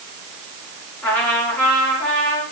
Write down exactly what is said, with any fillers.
(no speech)